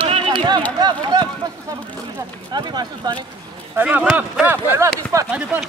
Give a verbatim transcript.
Tapi masuk balik. Bravo, bravo, bravo, di spot. Di depan.